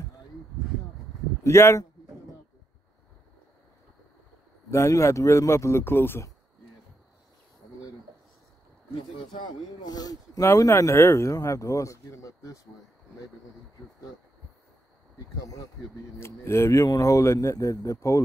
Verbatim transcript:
You got it? Don, you have to reel him up a little closer. Yeah. I can let him. We take your time. We ain't no hurry. No, we're not in a hurry. You don't have to horse. Get him up this way. Maybe when he drift up, he come up, he'll be in your net. Yeah, if you don't want to hold that net, that, that pole.